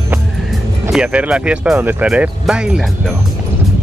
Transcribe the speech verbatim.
y hacer la fiesta donde estaré bailando.